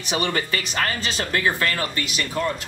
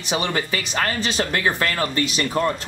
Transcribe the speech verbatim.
It's a little bit fixed. I am just a bigger fan of the Sin Cara